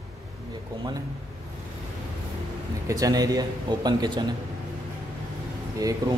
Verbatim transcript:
ये कॉमन है, kitchen area, open kitchen है, एक रूम